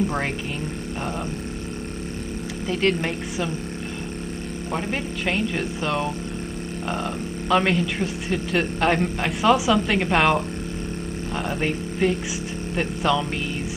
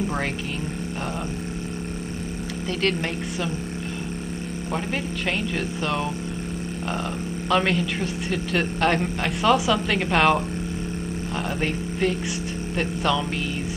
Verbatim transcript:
braking. Um, they did make some quite a bit of changes, so um, I'm interested to. I'm, I saw something about uh, they fixed that zombies